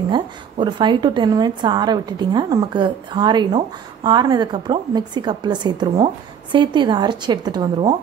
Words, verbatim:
ஒரு five to ten minutes ஆற விட்டுட்டிங்கன்னா நமக்கு ஆறையணும். ஆறினதுக்கப்புறம் மிக்சி கப்பில் சேர்த்துருவோம். சேர்த்து இதை அரைச்சி எடுத்துகிட்டு வந்துடுவோம்.